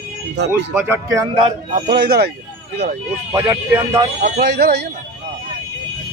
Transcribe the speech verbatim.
उस बजट के अंदर आप थोड़ा इधर आइए, इधर आइए, उस बजट के अंदर आप थोड़ा इधर आइए ना।